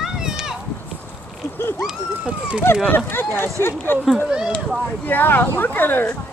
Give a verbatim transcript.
That's too cute. Yeah, she can go good in the slide. Yeah, look at her.